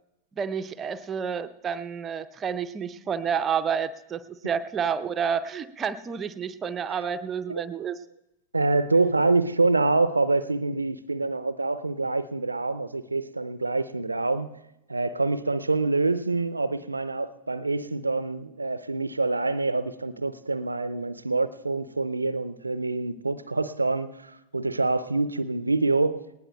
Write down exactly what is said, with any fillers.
wenn ich esse, dann, äh, trenne ich mich von der Arbeit, das ist ja klar. Oder kannst du dich nicht von der Arbeit lösen, wenn du isst? Äh, doch, eigentlich schon auch, aber es ist irgendwie, ich bin dann halt auch im gleichen Raum, also ich esse dann im gleichen Raum, äh, kann mich dann schon lösen, aber ich meine auch beim Essen dann äh, für mich alleine habe ich dann trotzdem mein, mein Smartphone vor mir und höre mir einen Podcast an oder schaue auf YouTube ein Video.